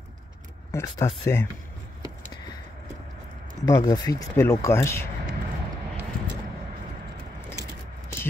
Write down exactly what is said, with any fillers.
Asta se bagă fix pe locaș și